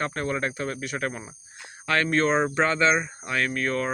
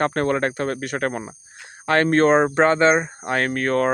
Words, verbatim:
আপনি বলে ডাকতে হবে, বিষয়টা এমন না। I am your brother, I am your